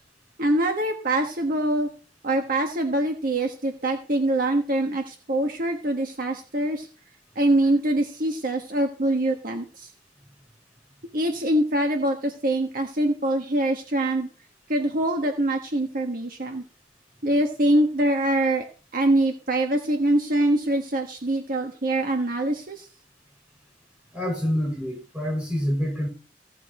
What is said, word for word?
Another possible or possibility is detecting long-term exposure to disasters, I mean to diseases or pollutants. It's incredible to think a simple hair strand could hold that much information. Do you think there are any privacy concerns with such detailed hair analysis? Absolutely. Privacy is a big con-